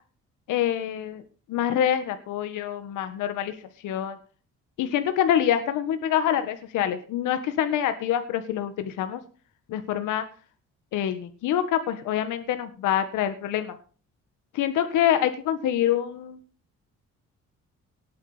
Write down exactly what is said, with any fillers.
eh, más redes de apoyo, más normalización. Y siento que en realidad estamos muy pegados a las redes sociales. No es que sean negativas, pero si los utilizamos de forma eh, inequívoca, pues obviamente nos va a traer problemas. Siento que hay que conseguir un,